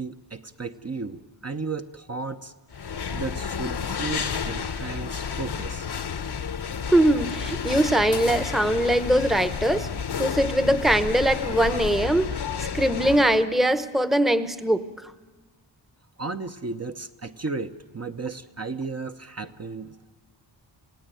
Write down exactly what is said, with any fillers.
expect you and your thoughts that should keep the client's focus. You sound like, sound like those writers who sit with a candle at one a m scribbling ideas for the next book. Honestly, that's accurate. My best ideas happen